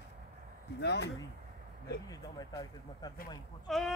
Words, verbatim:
Não? Não, não, mas tá, mas tá, deu uma